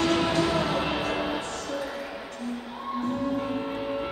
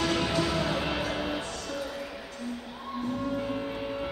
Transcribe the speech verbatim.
(no speech)